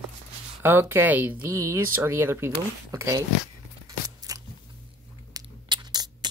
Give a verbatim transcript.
Okay, these are the other people. Okay.